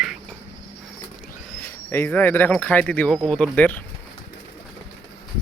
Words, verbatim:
এই যে এদের এখন খাইতে দিব কবুতরদের।